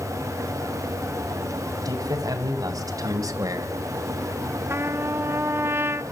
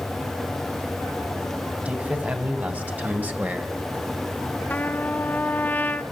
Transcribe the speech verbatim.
Take Fifth Avenue bus to Times Square.